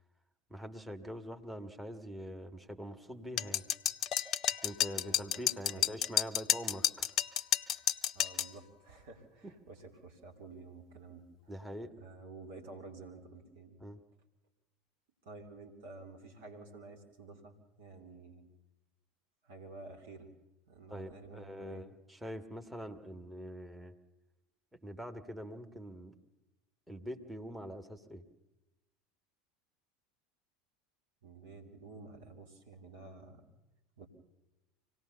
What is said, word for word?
محدش هيتجوز واحدة مش عايز ي... مش هيبقى مبسوط بيها يعني. انت دي تلبيسة يعني هتعيش معاها بقيت عمرك. اه بالظبط. وشك في وش على طول بيهم الكلام ده. دي حقيقة. آه وبقيت عمرك زي ما انت قلت يعني. مم. طيب انت مفيش حاجة مثلا عايز تضيفها يعني، حاجة بقى أخيرة؟ إن طيب تقريبا آه شايف مثلا ان ان بعد كده ممكن البيت بيقوم على اساس ايه؟ البيت بيقوم على، بص يعني ده